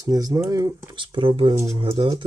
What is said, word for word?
Не знаю, спробуємо вгадати.